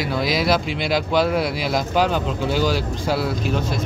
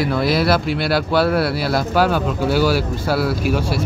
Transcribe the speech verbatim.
Bueno, es la primera cuadra de la Avenida Las Palmas, porque luego de cruzar el Quirós